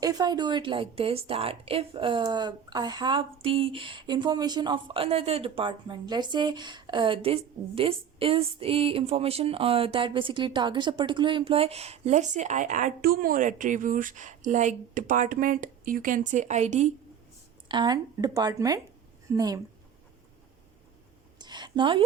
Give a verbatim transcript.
if I do it like this, that if uh, I have the information of another department, let's say uh, this this is the information uh, that basically targets a particular employee. Let's say I add two more attributes like department, you can say I D, and department name. Now you